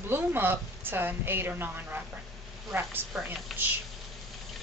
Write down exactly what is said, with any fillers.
bloom up to an eight or nine wrap, wraps per inch.